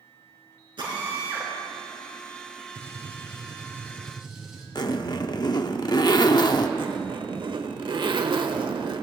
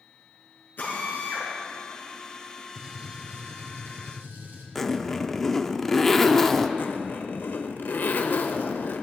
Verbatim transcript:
(no speech)